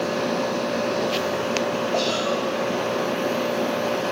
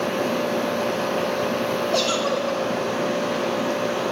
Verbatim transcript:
(no speech)